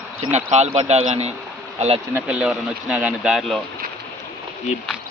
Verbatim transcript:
చిన్న కాలు పడ్డా కానీ అలా చిన్నపిల్లలు ఎవరైనా వచ్చినా కానీ దారిలో ఈ